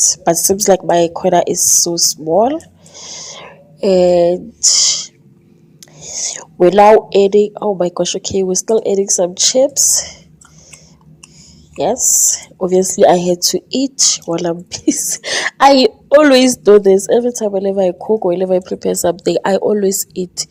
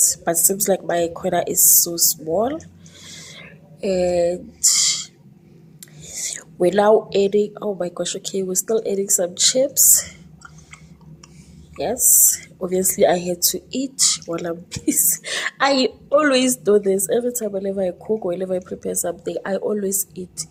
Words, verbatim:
but it seems like my quota is so small. And we're now adding, oh my gosh, okay, we're still adding some chips. Yes, obviously I had to eat while I'm busy. I always do this every time whenever I cook or whenever I prepare something. I always eat